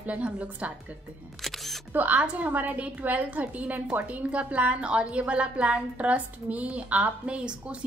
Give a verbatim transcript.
Plan हम लोग start करते हैं। तो आज है हमारा day twelve, thirteen and fourteen का प्लान, और ये वाला प्लान ट्रस्ट मी, आपने इसको